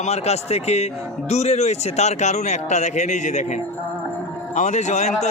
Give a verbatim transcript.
আমার কাছ থেকে দূরে রয়েছে তার কারণ একটা, দেখেন এই যে দেখেন আমাদের জয়ন্ত